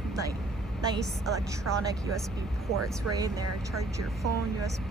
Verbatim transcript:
like nice electronic U S B ports right in there. Charge your phone, U S B